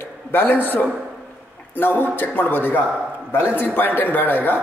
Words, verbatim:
Balance ನಾವು check ಮಾಡ್ಬೋದು. ಈಗ ಬ್ಯಾಲೆನ್ಸಿಂಗ್ ಪಾಯಿಂಟ್ ಏನು ಬೇಡ. ಈಗ